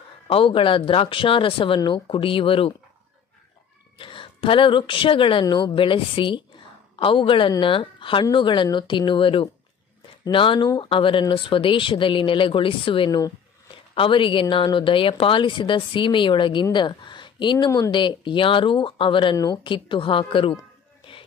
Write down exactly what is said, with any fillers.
ಅವುಗಳ ದ್ರಾಕ್ಷಾರಸವನ್ನು ಕುಡಿಯುವರು. ಫಲವೃಕ್ಷಗಳನ್ನು ಬೆಳೆಸಿ ಅವುಗಳನ್ನು ಹಣ್ಣುಗಳನ್ನು ತಿನ್ನುವರು. ನಾನು ಅವರನ್ನು ಸ್ವದೇಶದಲ್ಲಿ ನೆಲೆಗೊಳಿಸುವೆನು. ಅವರಿಗೆ ನಾನು ದಯಪಾಲಿಸಿದ ಸೀಮೆಯೊಳಗಿಂದ ಇನ್ನು ಮುಂದೆ ಯಾರೂ ಅವರನ್ನು ಕಿತ್ತು ಹಾಕರು.